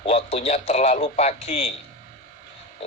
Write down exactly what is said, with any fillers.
waktunya terlalu pagi.